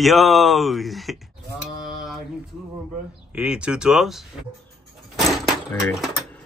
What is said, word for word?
Yo. Uh, I need two of them, bro. You need two twelves? All right.